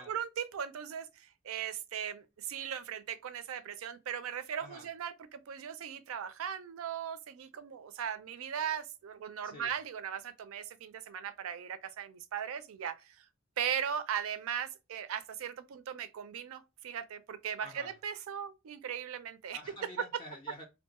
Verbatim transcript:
por un tipo, entonces, este, sí lo enfrenté con esa depresión, pero me refiero Ajá. a funcional porque pues yo seguí trabajando, seguí como, o sea, mi vida normal, sí. digo, nada más me tomé ese fin de semana para ir a casa de mis padres y ya, pero además, eh, hasta cierto punto me convino, fíjate, porque bajé Ajá. de peso increíblemente. Ah, mira, ya.